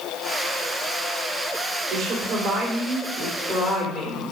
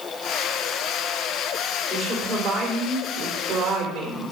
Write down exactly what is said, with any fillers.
You should provide me with broad names.